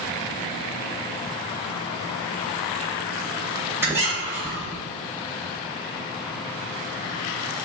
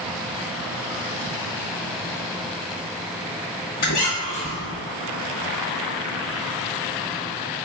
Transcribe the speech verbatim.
(no speech)